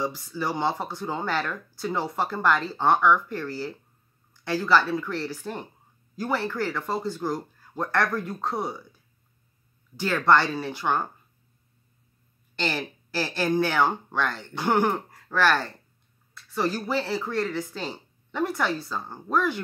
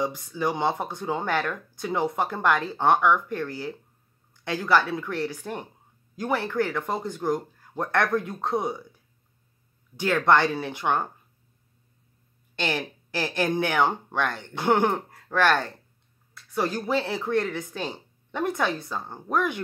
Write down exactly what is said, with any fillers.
little motherfuckers who don't matter to no fucking body on earth, period. And you got them to create a sting. You went and created a focus group wherever you could. Dear Biden and Trump. And, and, and them, right. Right. So you went and created a sting. Let me tell you something. Where's your